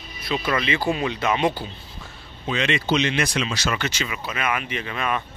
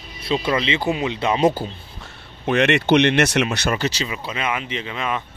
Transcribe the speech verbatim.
شكرا ليكم ولدعمكم، ويا ريت كل الناس اللي ما اشتركتش في القناه عندي يا جماعه